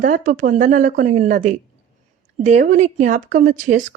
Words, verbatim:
దార్పు పొందనలకొని ఉన్నది. దేవుని జ్ఞాపకము చేసుకు